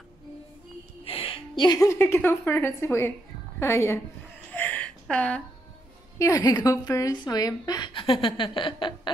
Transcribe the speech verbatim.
You wanna go for a swim? Oh yeah. Uh, you wanna go for a swim?